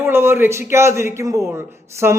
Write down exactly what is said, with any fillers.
ഉള്ളവർ രക്ഷിക്കാതിരിക്കുമ്പോൾ